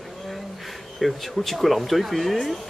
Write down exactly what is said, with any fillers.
야, 자꾸 짓고 남자 이게.